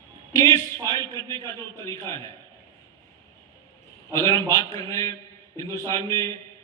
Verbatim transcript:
case file करने का जो तरीका है, अगर हम बात कर रहे हैं हिंदुस्तान में